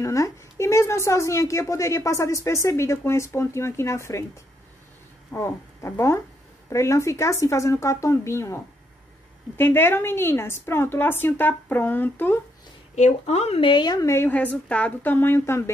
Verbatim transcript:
né? E mesmo eu sozinha aqui, eu poderia passar despercebida com esse pontinho aqui na frente. Ó, tá bom? Pra ele não ficar assim, fazendo catombinho, ó. Entenderam, meninas? Pronto, o lacinho tá pronto. Eu amei, amei o resultado. O tamanho também.